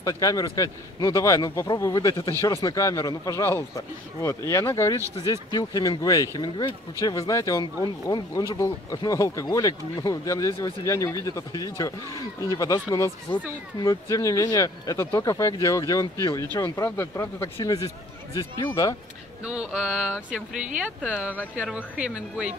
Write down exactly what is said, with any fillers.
камеру и сказать, ну давай, ну попробуй выдать это еще раз на камеру, ну пожалуйста. Вот. И она говорит, что здесь пил Хемингуэй. Хемингуэй, вообще, вы знаете, он, он, он, он же был ну, алкоголик. Ну, я надеюсь, его семья не увидит это видео и не подаст на нас в суд. Но тем не менее, это то кафе, где, где он пил. И что, он правда, правда так сильно здесь, здесь пил, да? Ну, э, всем привет. Во-первых, Хемингуэй